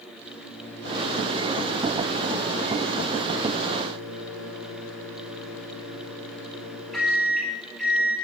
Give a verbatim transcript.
(no speech)